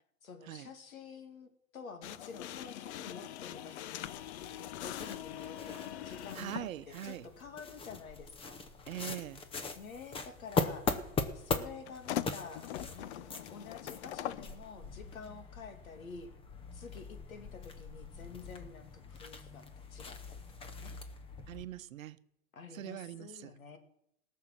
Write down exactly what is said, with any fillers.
その写はい。真とはもちろんその時持っていたその、ま、ご自身によってとか時間によっはいてちょっとはい。変わるじゃないですか。ええ。ね、だからそれがまた同じ場所でも時間を変えたり、次行ってみた時に全然なんか雰囲気がまた違ったりとかね、ありますね。ありそれはあります。ますよね。